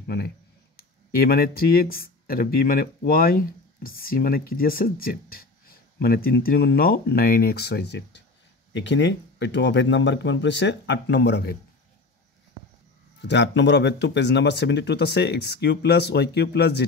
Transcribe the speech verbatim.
মানে a মানে three x আর b মানে y আর c মানে কি দিয়েছে z মানে তিন তিন গুণ নয় nine x y z এখানে ওইটা অভেদ নাম্বার কেমন পড়েছে আট নম্বর অভেদ তো আট নম্বর অভেদ তো পেজ নাম্বার seventy-two আছে x cube plus y cube plus z